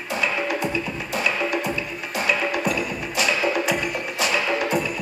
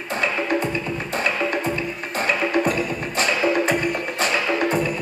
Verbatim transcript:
(no speech)